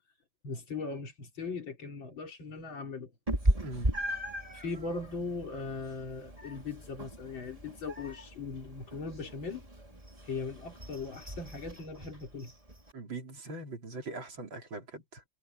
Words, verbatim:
مستوي او مش مستوي، لكن ما اقدرش ان انا اعمله. مم. في برضو آه البيتزا مثلا، يعني البيتزا والش- والمكرونه البشاميل هي من اكتر واحسن حاجات اللي انا بحب اكلها. بيتزا بالنسبة لي أحسن أكلة بجد.